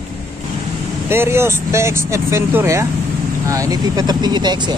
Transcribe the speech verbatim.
Terios T X Adventure ya. Nah, ini tipe tertinggi T X ya.